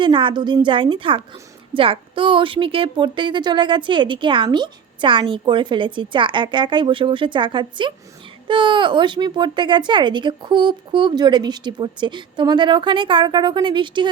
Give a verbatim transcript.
যে না দুদিন যায়নি থাক যাক। তো অস্মিকে পড়তে দিতে চলে গেছে, এদিকে আমি চা নি করে ফেলেছি, চা একা একাই বসে বসে চা খাচ্ছি। তো অস্মি পড়তে গেছে আর এদিকে খুব খুব জোরে বৃষ্টি পড়ছে। তোমাদের ওখানে কার কার ওখানে বৃষ্টি